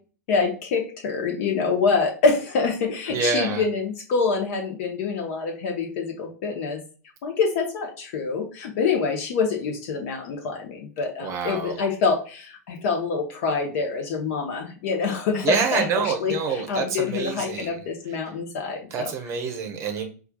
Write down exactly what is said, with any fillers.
had kicked her, you know what. She'd Yeah. been in school and hadn't been doing a lot of heavy physical fitness. Well, I guess that's not true, but anyway, she wasn't used to the mountain climbing, but, um, it w Wow. I felt I felt a little pride there as her mama, you know, that Yeah, I no, actually no, that's outdid her hiking up amazing. this mountainside, That's so amazing, and you